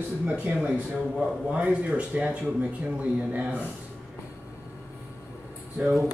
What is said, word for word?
This is McKinley. So wh why is there a statue of McKinley in Adams? So